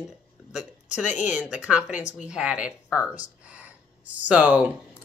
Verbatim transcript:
the to the end, the confidence we had at first. So